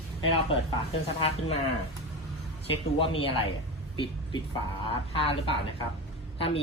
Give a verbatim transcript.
ให้เราเปิดฝาเครื่องซักผ้าขึ้นมาเช็คดูว่ามีอะไรปิดปิดฝาผ้าหรือเปล่านะครับถ้ามี